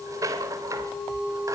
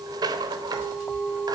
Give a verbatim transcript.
(no speech)